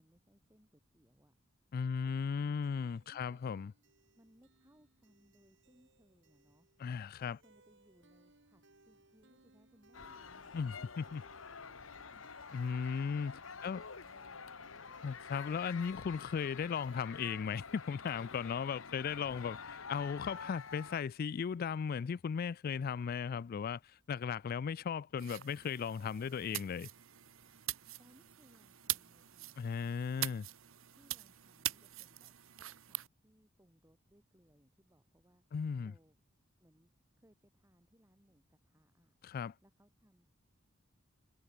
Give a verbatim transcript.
ไม่ใช่เส้นก๋วยเตี๋ยวอะอืมครับผมมันไม่เข้ากันโดยสิ้นเชิงอะเนาะอาครับ บางคนจะไปอยู่ในผัดซีอิ๊วสิคะคุณแม่อืมอืมแล้วครับแล้วอันนี้คุณเคยได้ลองทำเองไหมผมถามก่อนเนาะแบบเคยได้ลองแบบเอาข้าวผัดไปใส่ซีอิ๊วดำเหมือนที่คุณแม่เคยทำไหมอะครับหรือว่าหลักๆแล้วไม่ชอบจนแบบไม่เคยลองทำด้วยตัวเองเลยอ๋อไม่เคยลองทำเลยค่ะอาที่ลองทำนี่จะเป็นแบบผัดที่ปรุงรสด้วยเกลืออย่างที่บอกเพราะว่าอืมเราเหมือนเคยไปทานที่ร้านหมูกระทะอะครับแล้วเขาทำ